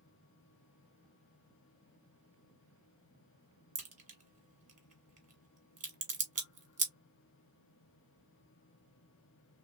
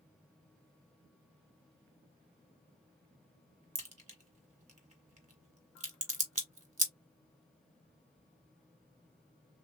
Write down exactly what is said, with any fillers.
(no speech)